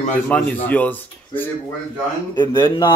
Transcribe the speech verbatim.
The man is yours. And then now.